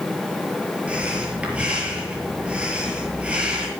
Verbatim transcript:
(no speech)